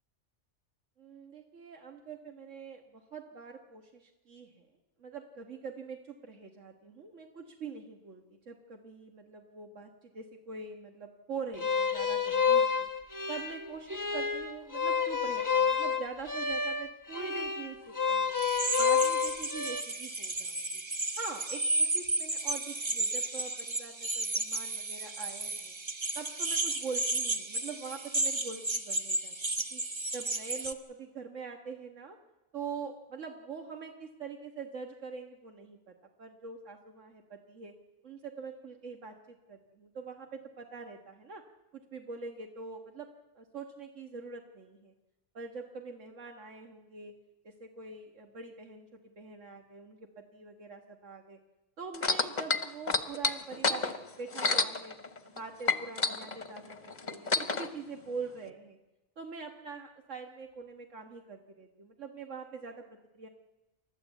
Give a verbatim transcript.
उम, देखिए आमतौर पे मैंने बहुत बार कोशिश की है, मतलब कभी-कभी मैं चुप रह जाती हूँ, मैं कुछ भी नहीं बोलती। जब कभी मतलब वो बातचीत ऐसी कोई मतलब हो रही हो ज़्यादा गंभीर सी, तब मैं कोशिश करती हूँ मतलब चुप रह पाऊँ, मतलब ज़्यादा से ज़्यादा मैं थोड़ी देर के लिए चुप रहूँ, बाद में जैसे कि वैसे ही हो जाऊँगी। हाँ, एक कोशिश मैंने और भी की है, जब अ, परिवार में कोई मेहमान वग़ैरह आए हैं, तब तो मैं कुछ बोलती ही नहीं, मतलब वहाँ पे तो मेरी बोलती ही बंद हो जाती है, क्योंकि जब नए लोग कभी घर में आते हैं ना, तो मतलब वो हमें किस तरीके से जज करेंगे वो नहीं पता, पर जो सासू माँ है, पति है, उनसे तो मैं खुल के ही बातचीत करती हूँ, तो वहाँ पे तो पता रहता है ना, कुछ भी बोलेंगे तो मतलब अ, सोचने की ज़रूरत नहीं है। पर जब कभी मेहमान आए होंगे, जैसे कोई अ, बड़ी बहन, छोटी बहन आ गए, उनके पति वग़ैरह सब आ गए, तो मैं जब वो पूरा परिवार बैठा हुआ है, बातें पुरानी यादें ताज़ा करते हैं, कुछ भी चीज़ें बोल रहे हैं, तो मैं अपना साइड में कोने में काम ही करती रहती हूँ। मतलब मैं वहाँ पे ज़्यादा प्रतिक्रिया